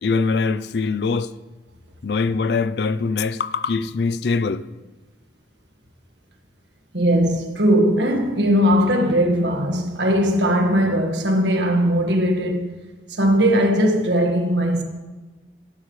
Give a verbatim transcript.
Even when I feel lost, knowing what I have done to next keeps me stable. Yes, true. And you know, after breakfast, I start my work. Someday I'm motivated. Someday I just dragging my